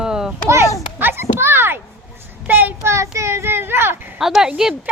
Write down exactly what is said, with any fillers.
Oh. Wait, I said five. Paper, scissors, rock. Albert, give.